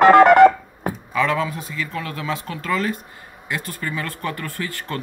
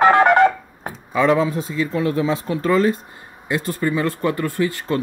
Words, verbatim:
Ahora vamos a seguir con los demás controles. Estos primeros cuatro switch con